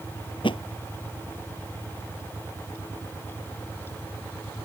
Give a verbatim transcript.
(no speech)